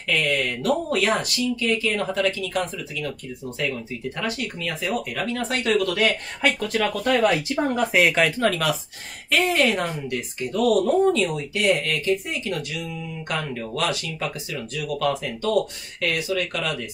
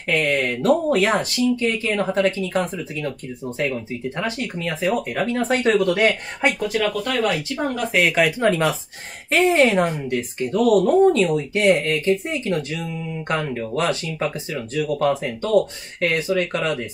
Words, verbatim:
えー、脳や神経系の働きに関する次の記述の正誤について正しい組み合わせを選びなさいということで、はい、こちら答えはいちばんが正解となります。A なんですけど、脳において、えー、血液の循環量は心拍質量の じゅうごパーセント、えー、それからです